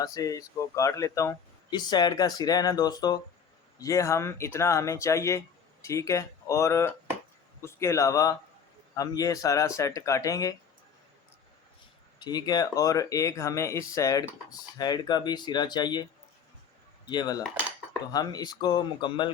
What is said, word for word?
से इसको काट लेता हूँ। इस साइड का सिरा है ना दोस्तों, ये हम इतना हमें चाहिए, ठीक है। और उसके अलावा हम ये सारा सेट काटेंगे, ठीक है। और एक हमें इस साइड साइड का भी सिरा चाहिए, ये वाला। तो हम इसको मुकम्मल